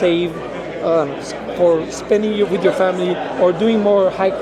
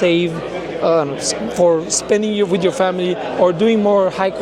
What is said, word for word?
save um, for spending it with your family or doing more high